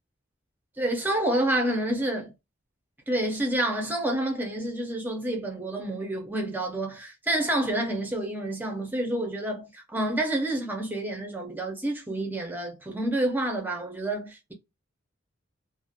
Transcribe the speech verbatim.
对，生活的话可能是，对，是这样的。生活他们肯定是就是说自己本国的母语会比较多，但是上学那肯定是有英文项目，所以说我觉得，嗯，但是日常学一点那种比较基础一点的普通对话的吧，我觉得。